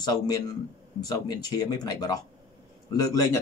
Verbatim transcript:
sâu miền sâu miền chia mấy này vào đó lực lên